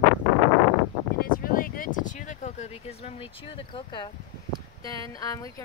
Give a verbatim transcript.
And it's really good to chew the coca because when we chew the coca, then um, we can